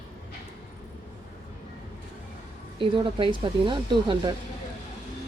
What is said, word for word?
இதோட ப்ரைஸ் பார்த்தீங்கன்னா two hundred.